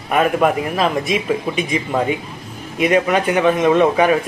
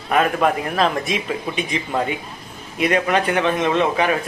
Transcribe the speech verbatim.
அடுத்து பார்த்தீங்கன்னா நம்ம ஜீப்பு, குட்டி ஜீப் மாதிரி. இது எப்படின்னா சின்ன பசங்களை உள்ள உட்கார வச்சு